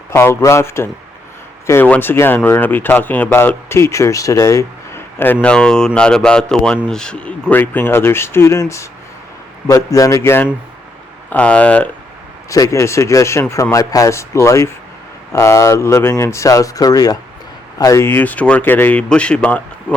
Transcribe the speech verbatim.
Paul Grafton. Okay, once again, we're going to be talking about teachers today, and no, not about the ones graping other students, but then again, uh, taking a suggestion from my past life, uh, living in South Korea. I used to work at a bushibon,